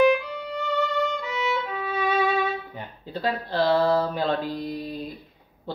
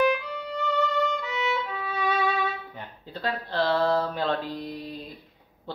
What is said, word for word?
Ya, itu kan uh, melodi